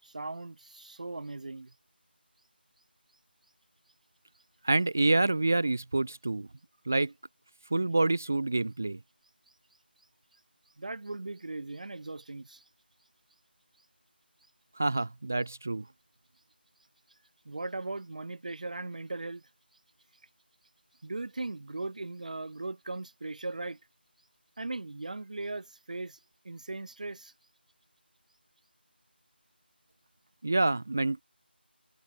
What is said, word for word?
Sounds so amazing. And A R V R esports too, like full body suit gameplay. That will be crazy and exhausting. Haha, that's true. What about money pressure and mental health? Do you think growth in uh, growth comes pressure, right? I mean, young players face insane stress. Yeah,